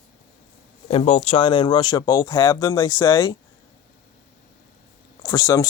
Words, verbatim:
And both China and Russia both have them, they say. For some